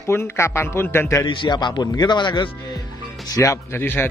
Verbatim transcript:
pun kapanpun dan dari siapapun gitu Mas Agus. Siap. Jadi saya